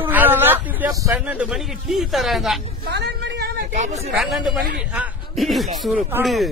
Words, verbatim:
பன்னெண்டு மணிக்கு டீ தராங்க. பன்னெண்டு மணிக்கு